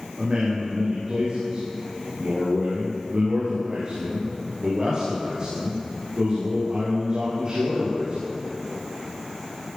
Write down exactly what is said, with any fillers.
A man of many places. Norway, the north of Iceland, the west of Iceland, those little islands off the shore of Iceland.